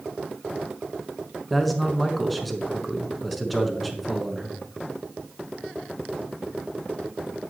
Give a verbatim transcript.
That is not Michael, she said quickly, lest a judgment should fall on her.